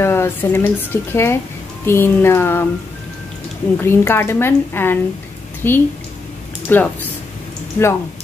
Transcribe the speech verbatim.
Cinnamon stick है, तीन green कार्डेमन and three cloves long.